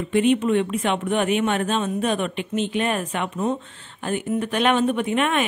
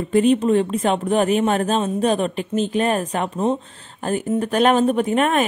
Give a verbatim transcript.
பெரிய புழு எப்படி சாப்பிடுதோ அதே மாதிரி தான் வந்து அதோட டெக்னிக்கில் அது சாப்பிடும். அது இந்த தலை வந்து பார்த்திங்கன்னா